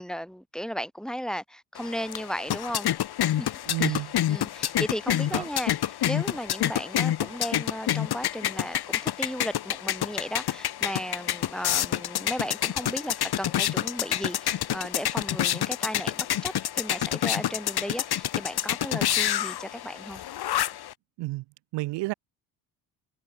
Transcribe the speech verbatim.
N kiểu là, bạn cũng thấy là không nên như vậy, đúng hông? Ừm, vậy thì không biết á nha, nếu mà những bạn á cũng đang, ơ, trong quá trình là cũng thích đi du lịch một mình như vậy đó, mà, ờ, mấy bạn cũng không biết là phải cần phải chuẩn bị gì, ờ, để phòng ngừa những cái tai nạn bất trách khi mà xảy ra ở trên đường đi á, thì bạn có cái lời khuyên gì cho các bạn hông? Ừm, mình nghĩ rằng